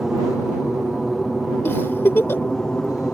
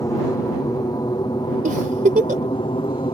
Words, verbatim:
(no speech)